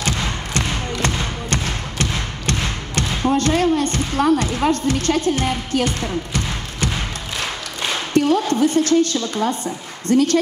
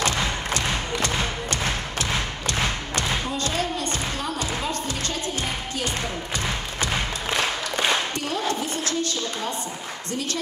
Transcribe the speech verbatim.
Уважаемая Светлана и ваш замечательный оркестр, пилот высочайшего класса, замечательный